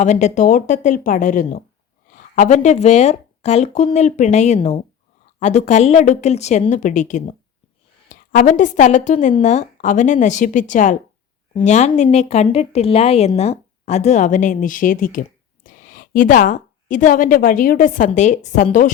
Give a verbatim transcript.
അവൻ്റെ തോട്ടത്തിൽ പടരുന്നു. അവൻ്റെ വേർ കൽക്കുന്നിൽ പിണയുന്നു, അത് കല്ലടുക്കിൽ ചെന്നു പിടിക്കുന്നു. അവൻ്റെ സ്ഥലത്തു നിന്ന് അവനെ നശിപ്പിച്ചാൽ ഞാൻ നിന്നെ കണ്ടിട്ടില്ല എന്ന് അത് അവനെ നിഷേധിക്കും. ഇതാ, ഇത് അവൻ്റെ വഴിയുടെ സന്ദേ സന്തോഷ